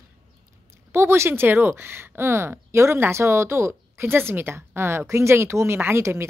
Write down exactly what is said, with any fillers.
뽑으신 채로 어, 여름 나셔도 괜찮습니다. 어, 굉장히 도움이 많이 됩니다.